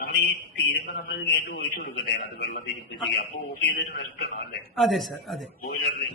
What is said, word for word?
അതെ സാർ, അതെ.